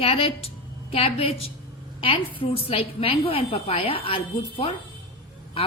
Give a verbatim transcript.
carrot, cabbage and fruits like mango and papaya are good for